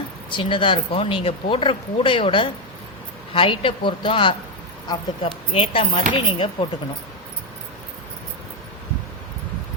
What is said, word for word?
சின்னதாக இருக்கும். நீங்கள் போடுற கூடையோட ஹைட்டை பொறுத்தும் அதுக்கு ஏற்ற மாதிரி நீங்கள் போட்டுக்கணும்.